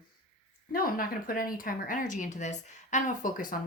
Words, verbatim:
no, I'm not going to put any time or energy into this. I'm going to focus on